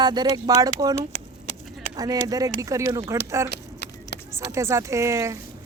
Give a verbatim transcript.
દરેક બાળકોનું અને દરેક દીકરીઓનું ઘડતર સાથે સાથે